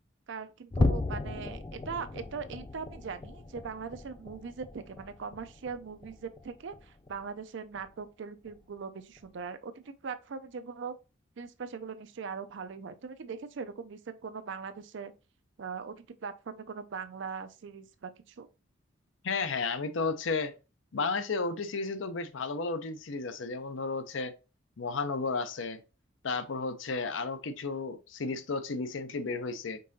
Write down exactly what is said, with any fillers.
কার কিন্তু মানে এটা এটা এটা আমি জানি যে বাংলাদেশের মুভিজের থেকে মানে কমার্শিয়াল মুভিজের থেকে বাংলাদেশের নাটক টেলিফিল্ম গুলো বেশি সুন্দর। আর ওটিটি প্ল্যাটফর্মে যেগুলো রিলিজ পায় সেগুলো নিশ্চয়ই আরো ভালোই হয়। তুমি কি দেখেছো এরকম রিসেন্ট কোনো বাংলাদেশের ওটিটি প্ল্যাটফর্মে কোনো বাংলা সিরিজ বা কিছু? হ্যাঁ হ্যাঁ, আমি তো হচ্ছে বাংলাদেশে ওটি সিরিজে তো বেশ ভালো ভালো ওটি সিরিজ আছে, যেমন ধরো হচ্ছে মহানগর আছে, তারপর হচ্ছে আরো কিছু সিরিজ তো হচ্ছে রিসেন্টলি বের হয়েছে।